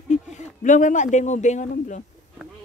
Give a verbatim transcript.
Belum memang dengo bengo belum.